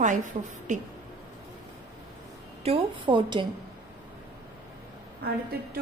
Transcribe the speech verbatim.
five fifty. two fourteen. അടുത്ത